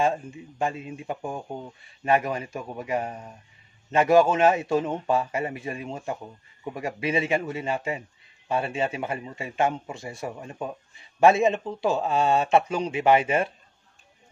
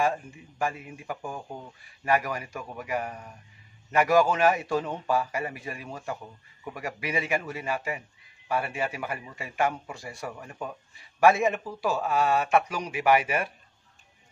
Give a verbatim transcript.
Uh, hindi, bali, hindi pa po ako nagawa nito. Kumbaga, nagawa ko na ito noon pa, kaya medyo nalimutan ko. Kumbaga, binalikan uli natin para hindi natin makalimutan yung tamang proseso. Ano po? Bali, ano po ito? Uh, tatlong divider.